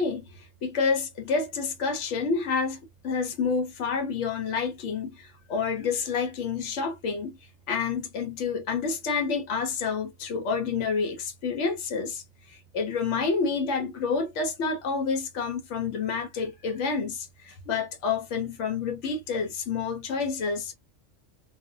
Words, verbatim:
because this discussion has has moved far beyond liking or disliking shopping and into understanding ourselves through ordinary experiences. It reminds me that growth does not always come from dramatic events, but often from repeated small choices